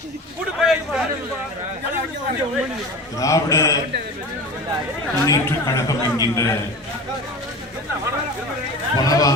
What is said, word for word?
திராவிட முன்னேற்ற கழகம் என்கின்ற